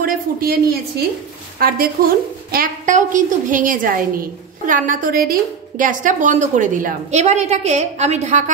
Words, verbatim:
করে ফুটিয়ে নিয়েছি আর দেখুন একটাও কিন্তু ভেঙে যায়নি। রান্না তো রেডি, গ্যাসটা বন্ধ করে দিলাম। এবার এটাকে আমি ঢাকা